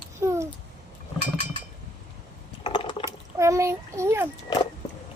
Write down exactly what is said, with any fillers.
Mami, ingat.